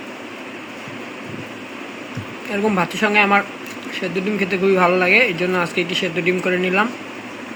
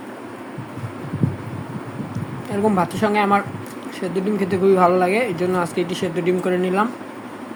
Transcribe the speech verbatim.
এরকম ভাতের সঙ্গে আমার সেদ্ধ ডিম খেতে খুবই ভালো লাগে, এই জন্য আজকে একটি সেদ্ধ ডিম করে নিলাম।